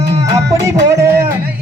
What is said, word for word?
அப்படி போடு